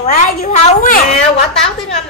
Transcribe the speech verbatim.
Wow, dưa hấu á. Nè, quả táo tiếng Anh